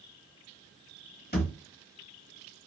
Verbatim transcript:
(no speech)